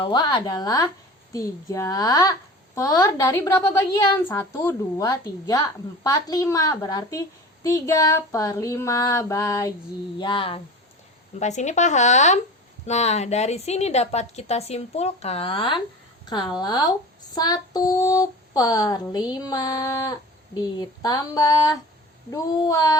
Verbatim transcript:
bawah adalah tiga per dari berapa bagian? satu, dua, tiga, empat, lima. Berarti tiga per lima bagian. Sampai sini paham? Nah, dari sini dapat kita simpulkan kalau satu per lima ditambah dua